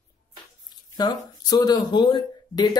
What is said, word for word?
Now, so the whole data